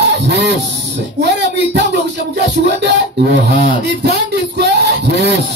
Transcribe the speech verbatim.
Yes. Where we tango kushamukia shuwende Yohana. Itanditswe Yes.